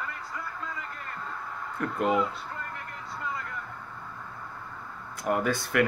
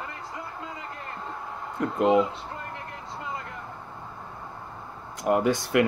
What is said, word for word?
Good goal. Oh, this finish.